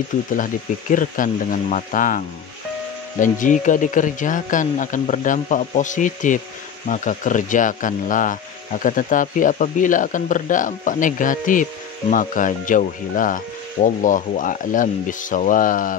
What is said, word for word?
itu telah dipikirkan dengan matang. Dan jika dikerjakan akan berdampak positif, maka kerjakanlah. Akan tetapi apabila akan berdampak negatif, maka jauhilah. Wallahu a'lam bissawab.